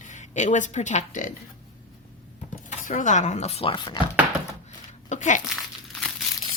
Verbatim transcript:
it was protected. Throw that on the floor for now. Okay,